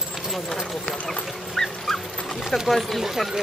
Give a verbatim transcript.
Itt a gazdinkedő.